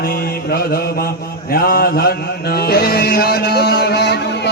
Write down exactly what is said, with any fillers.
प्रथम न्यासन्न